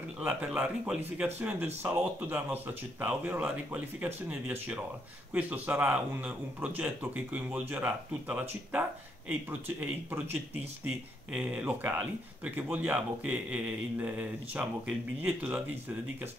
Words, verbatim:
la, per la riqualificazione del salotto della nostra città, ovvero la riqualificazione di via Cirola. Questo sarà un, un progetto che coinvolgerà tutta la città e i, proge e i progettisti eh, locali, perché vogliamo che, eh, il, diciamo, che il biglietto da visita di Castel